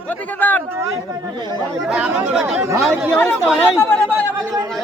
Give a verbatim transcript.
ভাই কি অবস্থা ভাই?